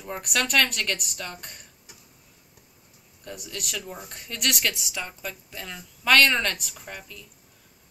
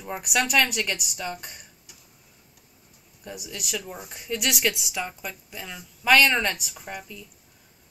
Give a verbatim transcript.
work. Sometimes it gets stuck. Because it should work. It just gets stuck. Like, the internet. My internet's crappy.